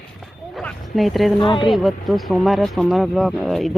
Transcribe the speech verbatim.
ಸ್ನೇಹಿತರೆ ಇದು ನೋಡ್ರಿ, ಇವತ್ತು ಸೋಮವಾರ ಸೋಮವಾರ ಬ್ಲಾಗ್ ಇದು